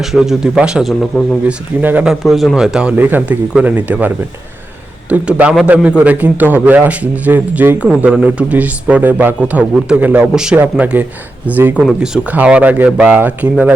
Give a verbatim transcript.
আসলে যদি বাসার জন্য কোনো কিছু কেনাকাটার প্রয়োজন হয় তাহলে এখান থেকে করে নিতে পারবেন। তো একটু দামাদামি করে কিনতে হবে। আসলে যে যে কোনো ধরনের টুরিস্ট স্পটে বা কোথাও ঘুরতে গেলে অবশ্যই আপনাকে যে কোনো কিছু খাওয়ার আগে বা কেনার